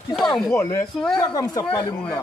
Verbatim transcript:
Qui ça envoie là? C'est comme ça parler mon là.